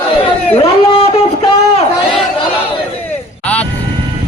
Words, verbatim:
आज